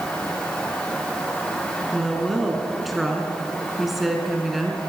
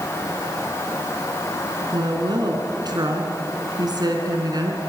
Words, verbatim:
"Well, well, Trot," he said, coming up.